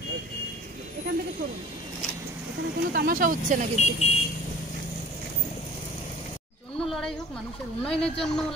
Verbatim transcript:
এখান থেকে সরুন, এখানে কোনো তামাশা হচ্ছে না কিন্তু। জন্য লড়াই হোক, মানুষের উন্নয়নের জন্য